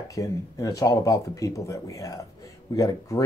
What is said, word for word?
And, and it's all about the people that we have. We got a great